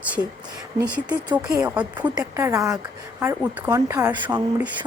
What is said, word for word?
নিশীথের চোখে অদ্ভুত একটা রাগ আর উৎকণ্ঠার সংমিশ্রণ